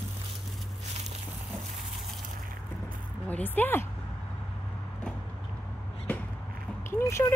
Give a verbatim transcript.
What is that? Can you show